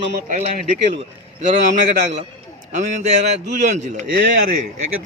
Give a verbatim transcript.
আমার থাকলে আমি ডেকে নেবো, ধরুন আপনাকে ডাকলাম, আমি কিন্তু এরা দুজন ছিল এ আরে একে